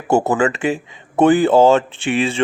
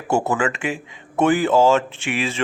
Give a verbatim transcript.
coconut के कोई और चीज़